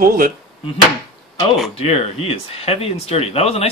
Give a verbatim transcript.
pulled it. Mm-hmm. Oh dear, he is heavy and sturdy. That was a nice